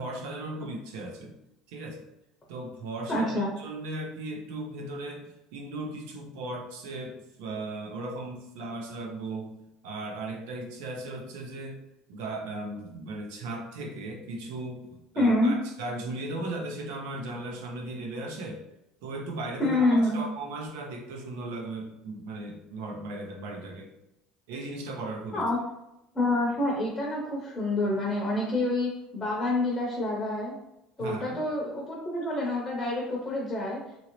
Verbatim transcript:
ঘর সাজানোর খুব ইচ্ছে আছে। ঠিক আছে, তো ঘর আচ্ছা। সাজানোর জন্য আর কি একটু ভেতরে ইনডোর কিছু পটসে ওরকম ফ্লাওয়ার্স রাখবো। আর আরেকটা ইচ্ছে আছে হচ্ছে যে গা- আম, মানে ছাদ থেকে কিছু আহ, হুম গাছ গাছ ঝুলিয়ে দেবো, যাতে সেটা আমার জানলার সামনে দিয়ে নেমে আসে। তো একটু বাইরে থেকে হুম হুম আওয়াজটাও কম আসবে আর দেখতেও সুন্দর লাগবে। উম, মানে ঘর বাইরে বাড়িটাকে, এই জিনিসটা করার খুব ইচ্ছে। হুম। আহ হ্যাঁ, এটা না খুব সুন্দর, মানে অনেকে ওই বাগান বিলাস লাগায়, তো হ্যাঁ ওটা তো ওপর থেকে চলে না, ওটা ডাইরেক্ট ওপরে যায়।